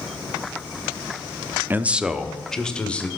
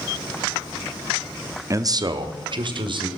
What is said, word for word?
And so, just as the